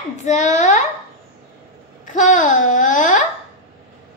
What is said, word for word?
ज ख